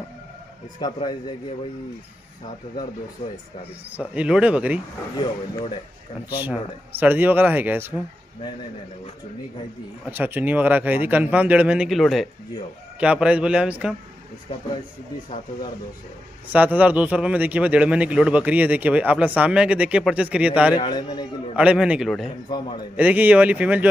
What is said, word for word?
इसका प्राइस देखिए भाई सात हजार दो सौ है इसका भी। ये लोड है बकरी? जी हो भाई लोड है, कंफर्म लोड है। सर्दी वगैरह है क्या इसको? नहीं नहीं नहीं वो चुन्नी खाई थी। अच्छा चुन्नी वगैरह खाई थी, कंफर्म डेढ़ महीने की लोड है। जी हो। क्या प्राइस बोले आप इसका? इसका प्राइस भी सात हजार दो सौ सात हजार दो सौ रुपये में देखिए भाई डेढ़ महीने की लोड बकरी है। देखिए भाई आप लोग सामने आके देख के परचेज करिए। तारे अढ़ाई महीने की लोड, अढ़ाई महीने की लोड है। ये देखिए ये वाली फीमेल जो